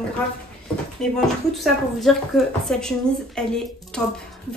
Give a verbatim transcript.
Grave. Mais bon, du coup, tout ça pour vous dire que cette chemise, elle est top.